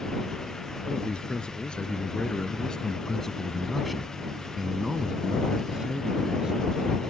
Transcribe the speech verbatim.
One of these principles has even greater evidence than the principle of induction in the knowledge of the faith of others.